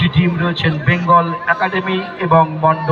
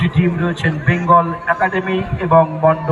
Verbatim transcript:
Team রয়েছেন Bengal academy এবং মন্ডল।